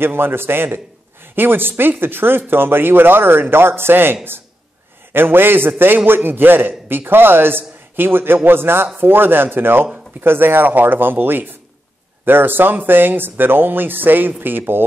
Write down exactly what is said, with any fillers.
give them understanding. He would speak the truth to them, but he would utter in dark sayings in ways that they wouldn't get it because he would, it was not for them to know because they had a heart of unbelief. There are some things that only save people